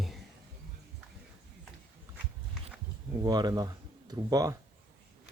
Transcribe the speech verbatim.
варена труба.